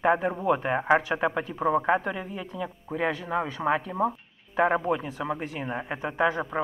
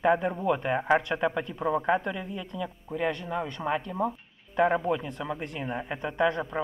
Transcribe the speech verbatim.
та darbuotoja, ar čia ta pati провокатория вietinė, kurią žinau iš matymo, та работница магазина, это та же